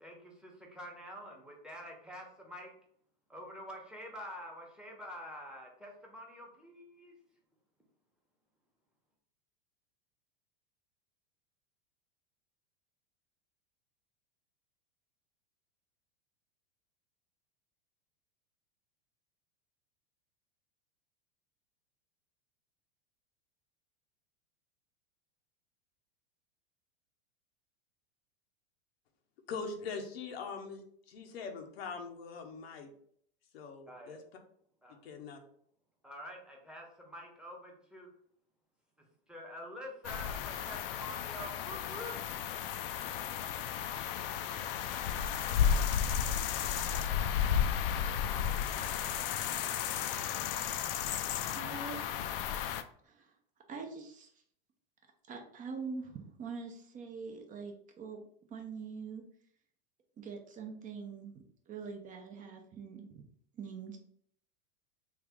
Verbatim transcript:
Thank you, Sister Carnell. And with that, I pass the mic over to Washeba. Washeba, testimonial, please. Coach, now she um she's having problem with her mic, so Got that's it. probably she cannot. All right, I pass the mic over to Sister Alyssa. I just I, I want to say, like, well, when you get something really bad happening